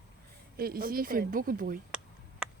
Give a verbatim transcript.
Et ici, il fait beaucoup de bruit.